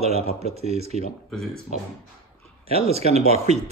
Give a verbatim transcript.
det här pappret i skrivan. Precis. Ja. Eller så kan ni bara skita